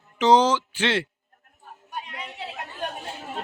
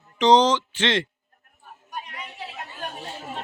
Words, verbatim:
two, three.